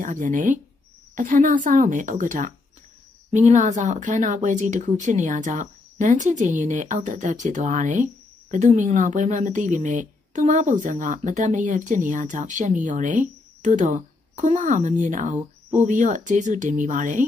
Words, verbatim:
အပြန်နဲ့အခမ်းအနားစားတော့မယ်ဥက္ကဋ္ဌမင်္ဂလာဆောင်အခမ်းအနားပွဲကြီးတစ်ခုဖြစ်နေရကြောင်းနန်းချစ်ကျင်ရင်နဲ့အောက်တက်တက်ဖြစ်သွားရတယ်။ဘသူမင်္ဂလာပွဲမှမသိပေမဲ့သူမပုံစံကမတတ်မရဖြစ်နေရကြောင်းရှက်မိရောတယ်။သို့တော့ခုမဟာမမြင်အောင်ပို့ပြီးတော့ကျေးဇူးတင်မိပါတယ်